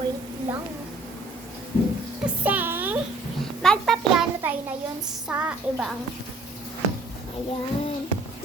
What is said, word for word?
Wait lang. Kasi, magpapiano tayo na yun sa ibang. Ayan.